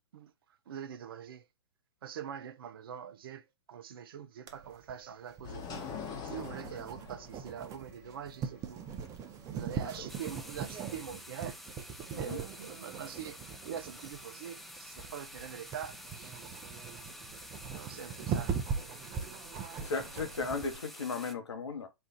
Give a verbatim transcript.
vous allez dédommager. Parce que moi, j'ai ma maison, j'ai conçu mes choses, j'ai pas commencé à changer à cause de vous. Si vous voulez que la route passe ici, là, vous me dédommagez, c'est tout. Vous allez acheter, vous achetez mon terrain. Parce qu'il y a ce petit foncier, c'est pas le terrain de l'État. C'est un peu ça. C'est le terrain des trucs qui m'amènent au Cameroun, là.